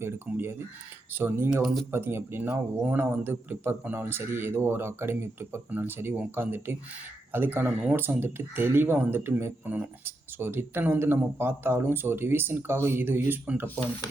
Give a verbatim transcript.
எடுக்க முடியாது. ஸோ நீங்கள் வந்து பார்த்திங்க அப்படின்னா ஓனாக வந்து ப்ரிப்பேர் பண்ணாலும் சரி, ஏதோ ஒரு அகாடமி ப்ரிப்பேர் பண்ணாலும் சரி, உட்காந்துட்டு அதுக்கான நோட்ஸ் வந்துட்டு தெளிவாக வந்துட்டு மேக் பண்ணணும். ஸோ ரிட்டன் வந்து நம்ம பார்த்தாலும் ஸோ ரிவிஷனுக்காக இது யூஸ் பண்ணுறப்போ வந்து